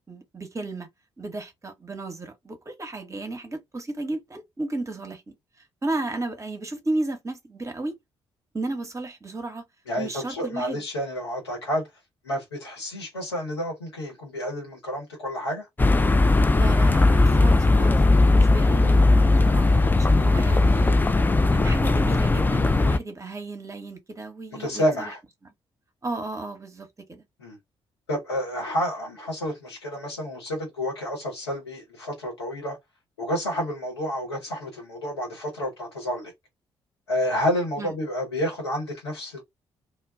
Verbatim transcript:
ب بكلمة، بضحكة، بنظرة، بكل حاجة، يعني حاجات بسيطة جدًا ممكن تصالحني. فأنا أنا ب يعني باشوف دي ميزة في نفسي كبيرة أوي، إن أنا باصالح بسرعة، يعني مش طب س شرط الواحد معلش يعني لو هاقاطعِك، هل ما ف بتحسّيش مثلًا إن دوّة ممكن يكون بيقلل من كرامتِك والّا حاجة؟ لا، لا خالص، خالص، خالص، مش بيقلل من كرامتي ولا علشان حاجة يعني ده حاجة جميلة جدًا إن الواحد يبقى هيِّن لَيِّن كده وي ويتصالح متسامح. بسرعة. آه، آه، آه، بالضبط كده. إمم. طب آآ ح حصلت مشكلة مثلًا وسابت جواكِ أثر سلبي لفترة طويلة، وجه صاحب الموضوع أو جات صاحبة الموضوع بعد فترة وبتعتذر لِك، آآ هل الموضوع إمم. بيبقى بياخد عندِك نفس